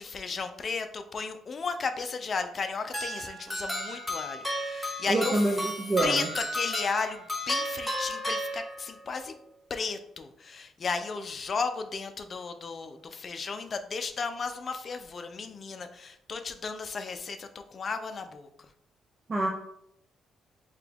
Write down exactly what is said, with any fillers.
feijão preto, eu ponho uma cabeça de alho. Carioca tem isso, a gente usa muito alho. E aí eu, eu frito aquele alho bem fritinho para ele ficar assim quase preto. E aí eu jogo dentro do, do, do feijão e ainda deixo dar mais uma fervura. Menina, tô te dando essa receita, eu tô com água na boca. Ah.